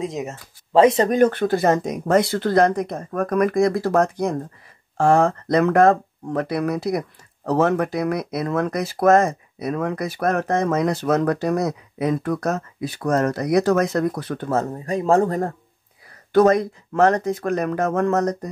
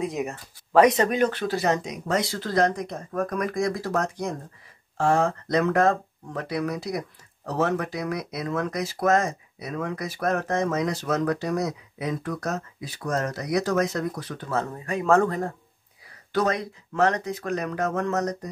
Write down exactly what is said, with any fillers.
दीजिएगा भाई। सभी लोग सूत्र जानते हैं भाई, सूत्र जानते हैं क्या वह कमेंट करिए। अभी तो बात किए ना, आ लेमडा बटे में, ठीक है, वन बटे में एन वन का स्क्वायर, एन वन का स्क्वायर होता है माइनस वन बटे में एन टू का स्क्वायर होता है। ये तो भाई सभी को सूत्र मालूम है भाई, मालूम है ना। तो भाई मान लेते हैं इसको लेमडा वन मान लेते हैं।